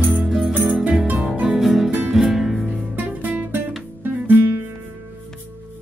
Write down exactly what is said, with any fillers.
(no speech)